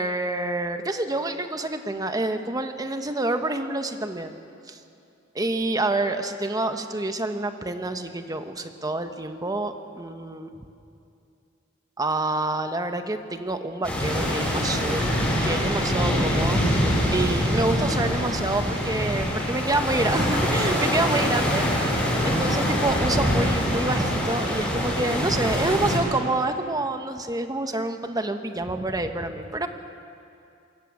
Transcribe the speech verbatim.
qué sé yo, cualquier cosa que tenga. Eh, como el, el encendedor, por ejemplo, sí también. Y a ver, si tengo, si tuviese alguna prenda así que yo use todo el tiempo, mmm, ah, la verdad que tengo un vaquero que es azul, que es demasiado cómodo. Y me gusta usar demasiado porque, porque me queda muy grande. me queda muy grande. Entonces tipo uso muy, muy bajito y es como que, no sé, es demasiado cómodo. Es como, no sé, es como usar un pantalón pijama por ahí para mí. Pero